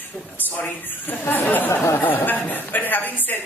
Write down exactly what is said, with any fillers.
Sorry. But having said